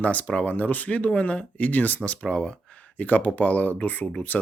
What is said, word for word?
Одна справа не розслідувана. Єдина справа, яка попала до суду, це